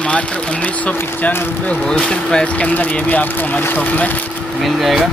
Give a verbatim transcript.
मात्र उन्नीस सौ पचानवे रुपये होलसेल प्राइस के अंदर ये भी आपको हमारी शॉप में मिल जाएगा।